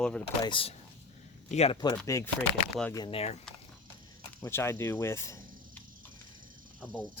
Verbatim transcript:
all over the place. You got to put a big freaking plug in there, which I do with a bolt.